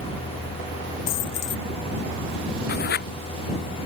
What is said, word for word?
(no speech)